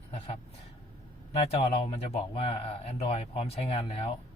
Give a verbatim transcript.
นะครับหน้าจอเรามันจะบอกว่า Android พร้อมใช้งานแล้ว